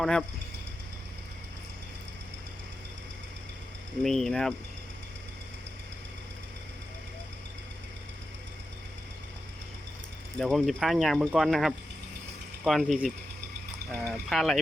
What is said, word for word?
นะครับนี่นะครับเดี๋ยวผมจะพายางเบื้องก่อนนะครับก่อนที่สิพาไหล